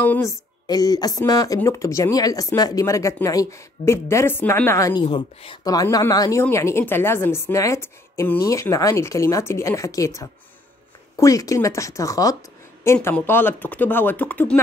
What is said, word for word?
الأسماء، بنكتب جميع الأسماء اللي مرقت معي بالدرس مع معانيهم. طبعا مع معانيهم يعني أنت لازم سمعت منيح معاني الكلمات اللي أنا حكيتها. كل كلمة تحتها خط أنت مطالب تكتبها وتكتب